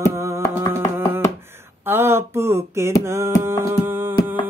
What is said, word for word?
आपके नाम